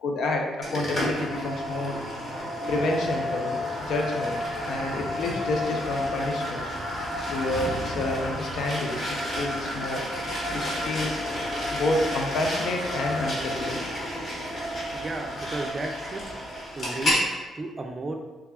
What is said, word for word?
could act, accountability becomes more prevention from judgment, and it flips justice from punishment towards uh, understanding. It feels more, it feels both compassionate and unselfish. Yeah, because that shift leads to a more